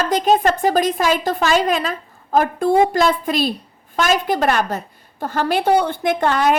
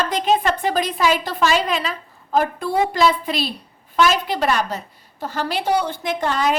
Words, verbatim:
अब देखें सबसे बड़ी साइड तो फाइव है ना, और टू प्लस थ्री फाइव के बराबर, तो हमें तो उसने कहा है